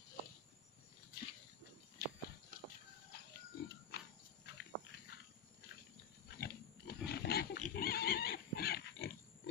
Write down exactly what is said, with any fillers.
(no speech)